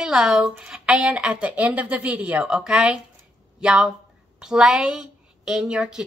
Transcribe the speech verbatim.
below and at the end of the video, okay? Y'all, play in your kitchen.